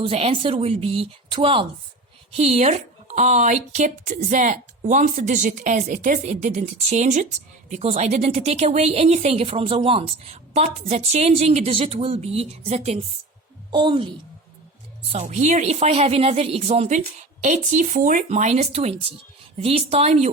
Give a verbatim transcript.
the answer will be twelve. Here I kept the ones digit as it is. It didn't change it because I didn't take away anything from the ones. But the changing digit will be the tens only. So here if I have another example, eighty-four minus twenty. This time you